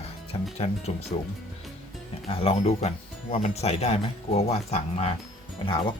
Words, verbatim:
ชั้นชั้นสูงสูงอ่ะลองดูก่อนว่ามันใส่ได้ไหมกลัวว่าสั่งมาปัญหาว่า